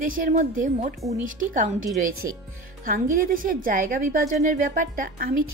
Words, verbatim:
দেশের মধ্যে মোট উনিশটি কাউন্টি রয়েছে। হাঙ্গেরি দেশের জায়গা বিভাজনের ব্যাপারটা আমি